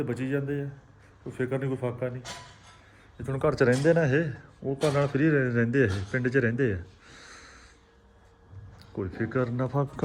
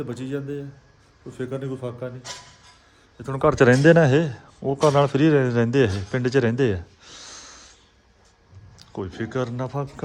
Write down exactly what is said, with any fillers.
ਬਚੀ ਜਾਂਦੇ ਆ, ਕੋਈ ਫਿਕਰ ਨਹੀਂ, ਕੋਈ ਫਾਕਾ ਨਹੀਂ। ਇਹ ਤੁਹਾਨੂੰ ਘਰ 'ਚ ਰਹਿੰਦੇ ਨਾ, ਇਹ ਉਹ ਘਰ ਨਾਲ ਫਰੀ ਰਹਿੰਦੇ, ਇਹ ਪਿੰਡ 'ਚ ਰਹਿੰਦੇ ਆ, ਕੋਈ ਫਿਕਰ ਨਾ ਫਾਕਾ।